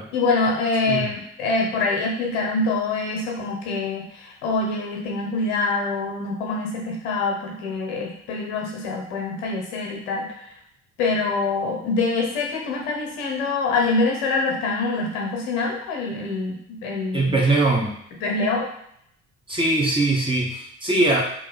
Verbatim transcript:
Y bueno, Sí. eh, eh, por ahí explicaron todo eso, como que, oye, tengan cuidado, no coman ese pescado porque es peligroso, o sea, pueden fallecer y tal. Pero de ese que tú me estás diciendo, allá en Venezuela lo están, lo están cocinando, el, el, El el, pez león. el pez león. Sí, sí, sí. Sí,